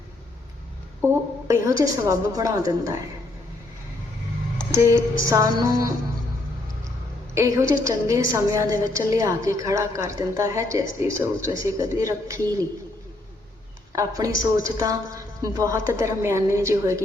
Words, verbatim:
ਉਹ ਇਹੋ ਜਿਹੇ ਸਬੱਬ ਬਣਾ ਦਿੰਦਾ ਹੈ ਤੇ ਸਾਨੂੰ ਇਹੋ ਜਿਹੇ ਚੰਗੇ ਸਮਿਆਂ ਦੇ ਵਿੱਚ ਲਿਆ ਕੇ ਖੜਾ ਕਰ ਦਿੰਦਾ ਹੈ ਜਿਸ ਦੀ ਸੋਚ ਅਸੀਂ ਕਦੇ ਰੱਖੀ ਨਹੀਂ। ਆਪਣੀ ਸੋਚ ਤਾਂ ਬਹੁਤ ਦਰਮਿਆਨੀ ਜਿਹੀ ਹੋਏਗੀ।